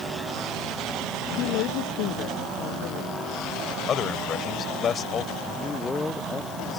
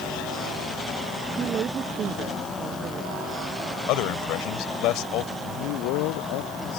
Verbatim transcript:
Other impressions, less ultimate. New World of